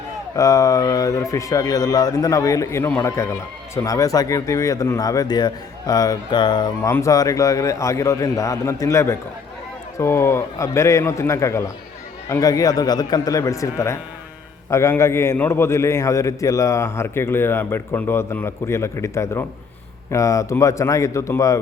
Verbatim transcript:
ಇದರ ಫಿಶ್ ಆಗಲಿ ಅದೆಲ್ಲ ಅದರಿಂದ ನಾವು ಏನು ಏನೂ ಮಾಡೋಕ್ಕಾಗಲ್ಲ. ಸೊ ನಾವೇ ಸಾಕಿರ್ತೀವಿ, ಅದನ್ನು ನಾವೇ ದೇ ಮಾಂಸಾಹಾರಿಗಳಾಗಿ ಆಗಿರೋದ್ರಿಂದ ಅದನ್ನು ತಿನ್ನಲೇಬೇಕು. ಸೊ ಬೇರೆ ಏನೂ ತಿನ್ನೋಕ್ಕಾಗಲ್ಲ. ಹಂಗಾಗಿ ಅದಕ್ಕೆ ಅದಕ್ಕಂತಲೇ ಬೆಳೆಸಿರ್ತಾರೆ. ಆಗ ಹಂಗಾಗಿ ನೋಡ್ಬೋದು ಇಲ್ಲಿ ಯಾವುದೇ ರೀತಿ ಎಲ್ಲ ಹರಕೆಗಳು ಬೇಡ್ಕೊಂಡು ಅದನ್ನು ಕುರಿ ಎಲ್ಲ ಕಡಿತಾಯಿದ್ರು. ತುಂಬ ಚೆನ್ನಾಗಿತ್ತು. ತುಂಬ